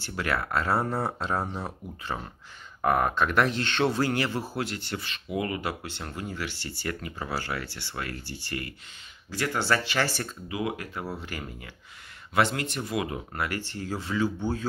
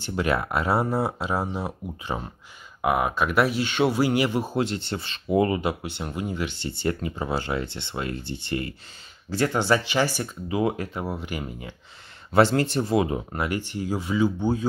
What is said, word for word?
сентября, рано-рано утром, когда еще вы не выходите в школу, допустим, в университет, не провожаете своих детей, где-то за часик до этого времени, возьмите воду, налейте ее в любую